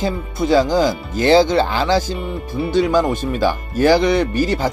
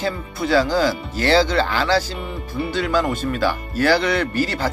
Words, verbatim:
캠프장은 예약을 안 하신 분들만 오십니다. 예약을 미리 받